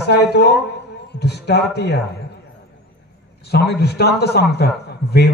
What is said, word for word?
असा आहे तो दृष्टार्थी आहे. स्वामी दृष्टांत सांगतात.